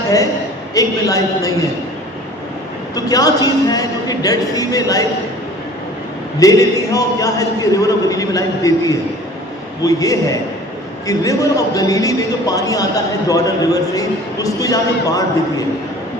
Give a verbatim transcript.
है, एक में लाइफ नहीं है। तो क्या चीज़ है जो कि डेड सी में लाइफ ले लेती है और क्या है जो कि रिवर ऑफ गलीली में लाइफ देती है? वो ये है कि रिवर ऑफ गलीली में जो पानी आता है जॉर्डन रिवर से, उसको जाके बांट देती है।